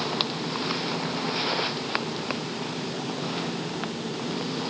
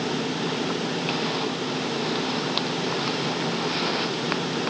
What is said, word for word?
(no speech)